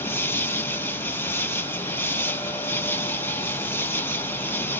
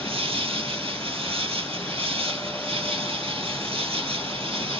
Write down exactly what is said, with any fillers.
(no speech)